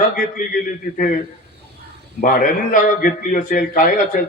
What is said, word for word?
घेतली गेली तिथे भाड्याने जागा घेतली असेल काय असेल